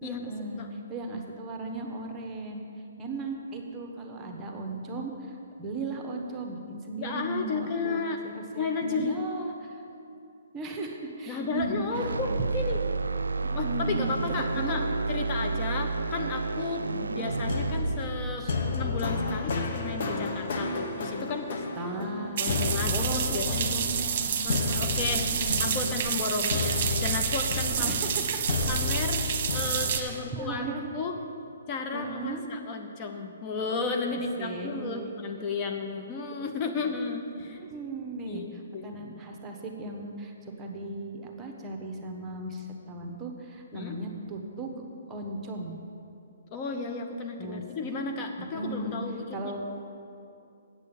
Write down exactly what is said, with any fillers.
Iya, yang asli tuh. yang asli tuh warnanya oranye. Enak itu kalau ada oncom, belilah oncom, bikin sendiri Gak di ada rumah. kak, Resep-resep. lain aja. Iya. Gak ada notebook gini. Oh, tapi gak apa-apa kak, kakak cerita aja. Kan aku biasanya kan se enam bulan sekali pasti main ke Jakarta. Di situ kan pesta, boros biasanya. Oke, aku akan memborongnya dan aku akan pamer uh, ke mertuaku cara memasak oncom. Oh, nanti dibilang dulu mantu yang nih makanan khas Tasik yang suka di apa cari sama wisatawan tuh namanya tutuk oncom. Oh iya iya aku pernah dengar. Itu gimana kak? Tapi aku belum tahu. Kalau